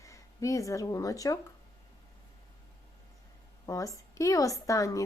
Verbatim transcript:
візеруночок. Ось. І останній